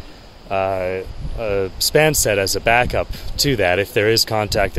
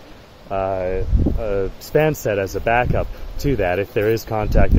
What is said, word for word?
uh, a span set as a backup to that if there is contact